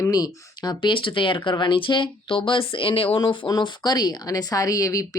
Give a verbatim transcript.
એમની પેસ્ટ તૈયાર કરવાની છે। તો બસ એને ઓન ઓફ ઓન ઓફ કરી અને સારી એવી